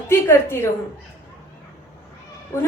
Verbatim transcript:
भक्ति करती रहूं।